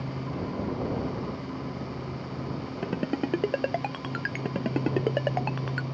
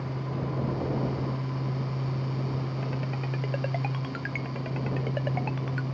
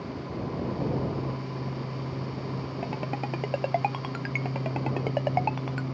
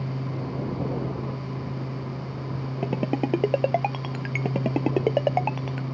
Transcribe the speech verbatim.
(no speech)